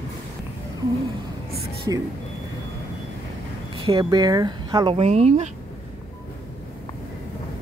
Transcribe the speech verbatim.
Oh, it's cute. Care Bear Halloween.